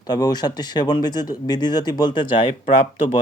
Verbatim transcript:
তবে ঔষধটি সেবন বিধি যদি বলতে যাই প্রাপ্ত